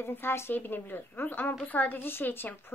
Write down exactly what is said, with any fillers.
her şeye binebiliyorsunuz. Ama bu sadece şey için,